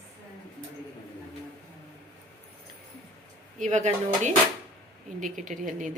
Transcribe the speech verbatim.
ಇವಾಗ ನೋಡಿ ಇಂಡಿಕೇಟರ್ ಎಲ್ಲಿದೆ.